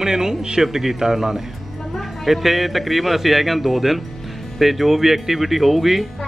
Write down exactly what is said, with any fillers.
ਨੂੰ ਸ਼ਿਫਟ ਕੀਤਾ ਉਹਨਾਂ ਨੇ ਇੱਥੇ। ਤਕਰੀਬਨ ਅਸੀਂ ਹੈਗੇ ਦੋ ਦਿਨ, ਤੇ ਜੋ ਵੀ ਐਕਟੀਵਿਟੀ ਹੋਊਗੀ